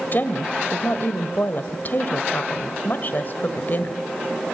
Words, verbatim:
Jenny could not even boil a potato properly, much less cook a dinner.